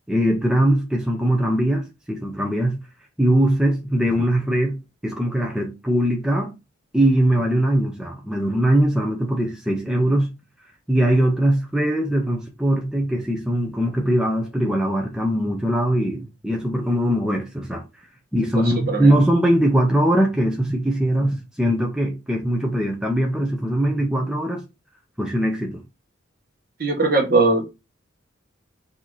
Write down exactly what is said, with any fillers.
eh, trams, que son como tranvías, sí, son tranvías, y buses de una red, que es como que la red pública, y me vale un año, o sea, me dura un año solamente por dieciséis euros. Y hay otras redes de transporte que sí son como que privadas, pero igual abarcan mucho lado y, y es súper cómodo moverse, o sea, y Está son, súper no bien. son veinticuatro horas, que eso sí quisieras, siento que, que es mucho pedir también, pero si fuesen veinticuatro horas, fuese un éxito. Y yo creo que todo,